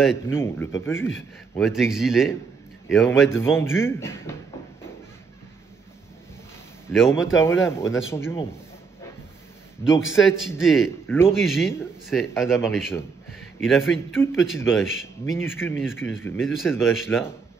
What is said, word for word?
va être, nous, le peuple juif, on va être exilés et on va être vendus les Omot HaOlam, aux nations du monde. Donc cette idée, l'origine, c'est Adam Harishon. Il a fait une toute petite brèche, minuscule, minuscule, minuscule. Mais de cette brèche-là,